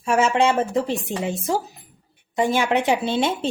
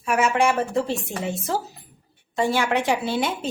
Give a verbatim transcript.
હવે આપણે આ બધું પીસી લઈશું. તો અહીંયા આપણે ચટણીને